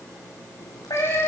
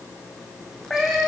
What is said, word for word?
(no speech)